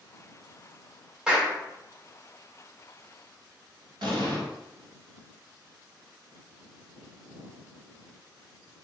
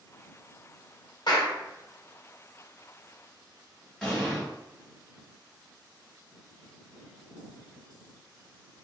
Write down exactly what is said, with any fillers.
(no speech)